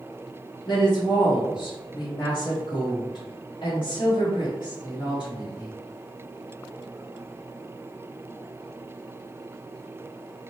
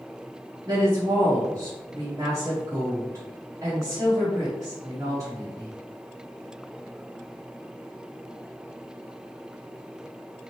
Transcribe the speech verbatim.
Let its walls be massive gold and silver bricks in alternately.